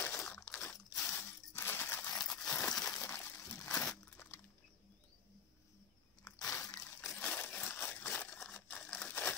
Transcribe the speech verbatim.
(no speech)